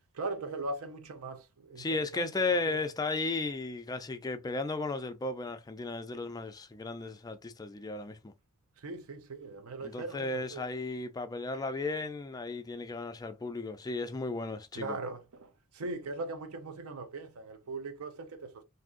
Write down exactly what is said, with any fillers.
Claro, entonces lo hace mucho más Sí, es que interesante. este está ahí casi que peleando con los del pop en Argentina, es de los más grandes artistas, diría ahora mismo. Sí, sí, sí, ya me lo dijeron, ¿eh? Entonces Entonces, ahí, para pelearla bien, ahí tiene que ganarse al público. Sí, es muy bueno ese chico. claro, sí, que es lo que muchos músicos no piensan. El público es el que te sostiene.